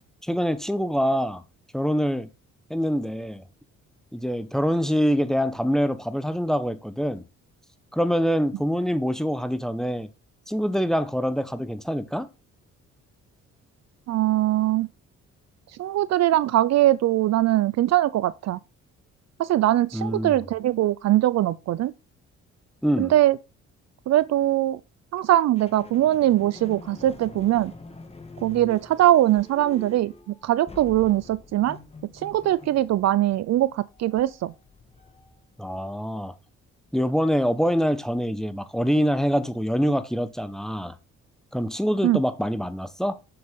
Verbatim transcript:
최근에 친구가 결혼을 했는데 이제 결혼식에 대한 답례로 밥을 사준다고 했거든. 그러면은 부모님 모시고 가기 전에 친구들이랑 그런 데 가도 괜찮을까? 어, 친구들이랑 가기에도 나는 괜찮을 것 같아. 사실 나는 친구들을 음, 데리고 간 적은 없거든? 음, 근데 그래도 항상 내가 부모님 모시고 갔을 때 보면 거기를 찾아오는 사람들이 뭐 가족도 물론 있었지만 친구들끼리도 많이 온 것 같기도 했어. 아, 근데 요번에 어버이날 전에 이제 막 어린이날 해가지고 연휴가 길었잖아. 그럼 친구들도 응. 막 많이 만났어?